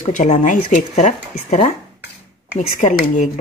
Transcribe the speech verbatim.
इसको चलाना है, इसको एक तरफ इस तरह मिक्स कर लेंगे एक बार।